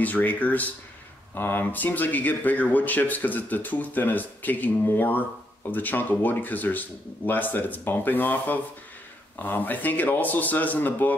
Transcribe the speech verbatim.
These rakers, um, seems like you get bigger wood chips because the tooth then is taking more of the chunk of wood because there's less that it's bumping off of. Um, I think it also says in the book